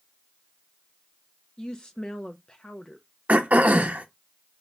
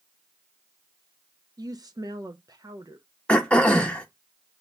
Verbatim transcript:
You smell of powder.